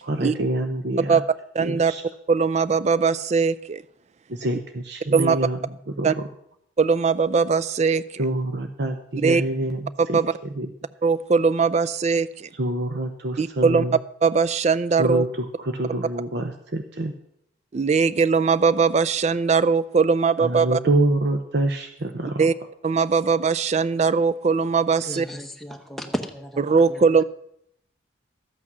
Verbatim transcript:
Korean Baba Shanda Koloma Baba Seke. Koloma Baba Shanda Koloma Baba Seke. Leg Baba Ro Koloma Baba Seke. Koloma Baba Shanda Ro Lege Loma Baba Shanda Ro Koloma Baba Lege Loma Baba Shanda Ro Koloma Baba Seke. Ro Koloma